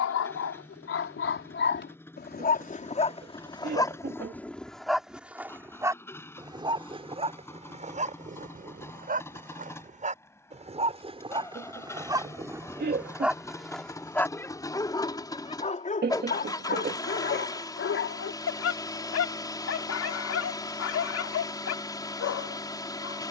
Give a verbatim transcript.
(no speech)